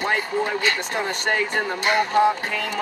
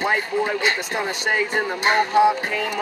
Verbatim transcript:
White boy with the stunner shades and the mohawk came